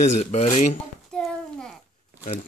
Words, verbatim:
What is it, buddy? A donut. A